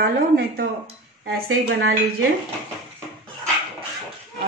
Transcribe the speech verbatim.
डालो, नहीं तो ऐसे ही बना लीजिए।